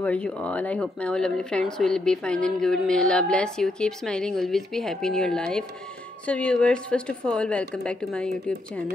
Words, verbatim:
How are you all? I hope my all lovely friends will be fine and good. May Allah bless you. Keep smiling. Always be happy in your life. So viewers, first of all, welcome back to my YouTube channel.